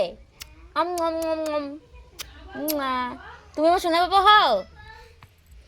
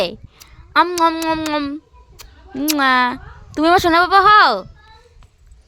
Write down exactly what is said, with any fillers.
আম আম আম আম। তুমি আমার সোনা বাবা হও।